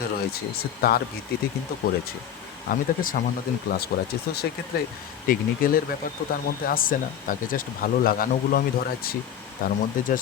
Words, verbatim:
রয়েছে সে তার ভিত্তিতে কিন্তু করেছে। আমি তাকে সামান্য দিন ক্লাস করাচ্ছি, তো সেক্ষেত্রে টেকনিক্যালের ব্যাপার তো তার মধ্যে আসছে না, তাকে জাস্ট ভালো লাগানোগুলো আমি ধরাচ্ছি, তার মধ্যে জাস্ট